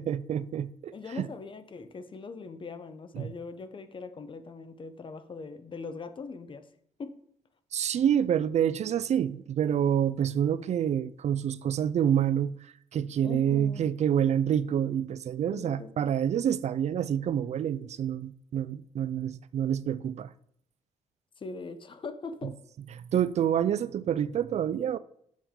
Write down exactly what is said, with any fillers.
Yo no sabía que, que sí los limpiaban, o sea, yo, yo creí que era completamente trabajo de, de los gatos limpiarse. Sí, pero de hecho es así, pero pues uno que con sus cosas de humano que quiere Ujú. que, que huelan rico y pues ellos, ah, para ellos está bien así como huelen, eso no, no, no les, no les preocupa. Sí, de hecho. ¿Tú, tú bañas a tu perrita todavía?